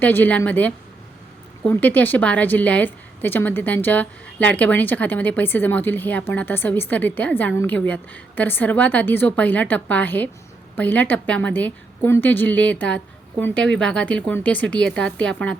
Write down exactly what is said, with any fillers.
त्या जिल्ह्यांमध्ये कोणते ते असे बारा जिल्हे आहेत त्याच्यामध्ये त्यांच्या लाडक्या बहिणीच्या खात्यामध्ये पैसे जमा होतील हे आपण आता सविस्तररित्या जाणून घेऊयात. तर सर्वात आधी जो पहिला टप्पा आहे, पहिल्या टप्प्यामध्ये कोणते जिल्हे येतात, कोणत्या विभागातील कोणते सिटी येतात ते आपण आता